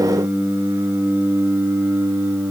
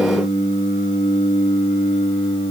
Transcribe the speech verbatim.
(no speech)